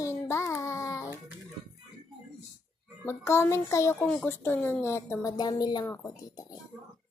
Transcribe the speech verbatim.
Bye! Mag-comment kayo kung gusto nyo nito. Madami lang ako dito.